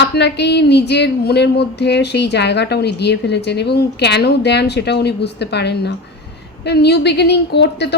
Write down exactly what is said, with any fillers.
আপনাকেই নিজের মনের মধ্যে সেই জায়গাটা উনি দিয়ে ফেলেছেন এবং কেন দেন সেটা উনি বুঝতে পারেন না। নিউ বিগিনিং করতে তো